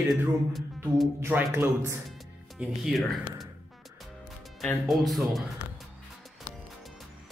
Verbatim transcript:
needed room to dry clothes in here, and also